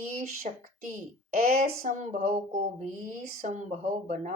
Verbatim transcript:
शक्ति असंभव को भी संभव बना